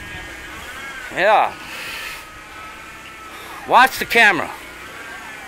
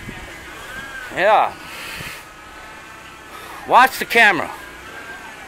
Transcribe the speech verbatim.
Yeah. Watch the camera.